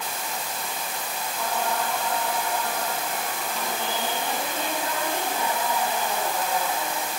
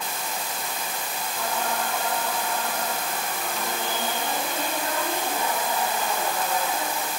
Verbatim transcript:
(no speech)